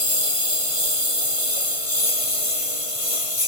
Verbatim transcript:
(no speech)